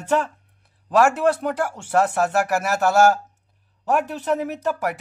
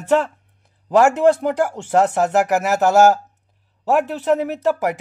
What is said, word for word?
वाढदिवस मोठ्या उत्साहात साजरा करण्यात आला। वाढदिवसानिमित्त